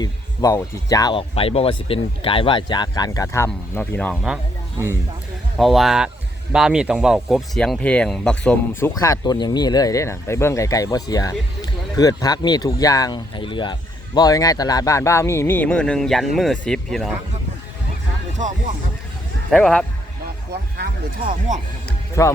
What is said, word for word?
เว้าที่จ้าออกไปบ่ว่าสิเป็นกายว่าจาการกระทำเนาะพี่น้องเนาะอืมเพราะว่าบ้ามีต้องเว้ากบเสียงเพลงบักสมสุขคาตนอย่างนี้เลยเด้น่ะไปเบิ่งไก่ๆบ่เสียพืชผักมีทุกอย่างให้เลือกบ่ง่ายๆตลาดบ้านบ้ามีมีมื้อนึงยันมื้อสิบพี่น้องช่อม่วงครับใช่ป่ะครับควงคามหรือช่อม่วง